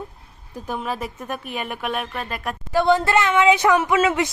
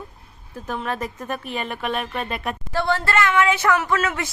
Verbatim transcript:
তো তোমরা দেখতে থাকো, ইয়েলো কালার করে দেখা। তো বন্ধুরা, আমার এই সম্পূর্ণ